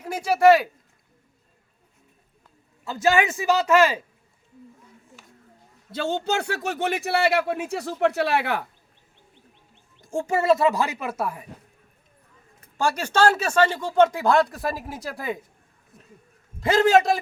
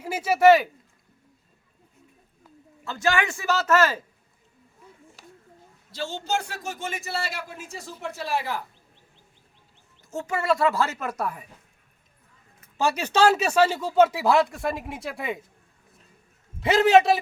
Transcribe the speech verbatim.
नीचे थे। अब जाहिर सी बात है, जब ऊपर से कोई गोली चलाएगा, कोई नीचे से ऊपर चलाएगा, तो ऊपर वाला थोड़ा भारी पड़ता है। पाकिस्तान के सैनिक ऊपर थे, भारत के सैनिक नीचे थे, फिर भी अटल